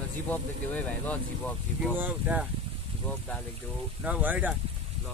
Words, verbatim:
जीपअप लेखिदेऊ है भाइ ल जीपअप जीपअप दा जीपअप दा लेखिदेऊ ल भयो दा